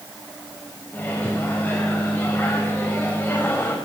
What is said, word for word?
(no speech)